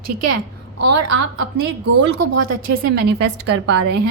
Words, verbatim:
ठीक है, और आप अपने गोल को बहुत अच्छे से मैनिफेस्ट कर पा रहे हैं।